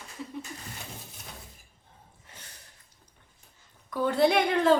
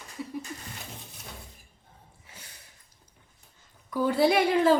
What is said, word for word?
കൂടുതൽ അതിലുള്ള